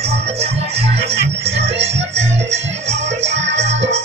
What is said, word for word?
(no speech)